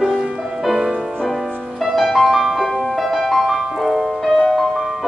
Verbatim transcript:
(no speech)